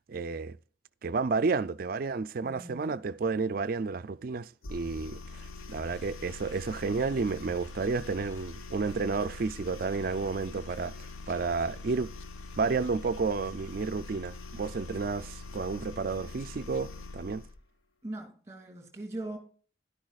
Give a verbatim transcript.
eh, que van variando, te varían semana a semana, te pueden ir variando las rutinas y la verdad que eso, eso es genial y me, me gustaría tener un, un entrenador físico también en algún momento para, para ir variando un poco mi, mi rutina. ¿Vos entrenás con algún preparador físico también? No, la verdad es que yo